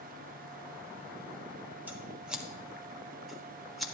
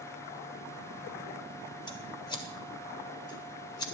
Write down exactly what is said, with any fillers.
(no speech)